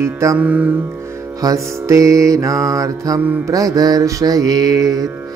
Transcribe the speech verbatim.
हस्तेनार्थं प्रदर्शयेत्।